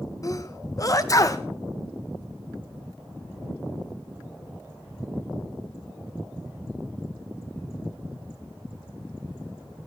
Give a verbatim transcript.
(no speech)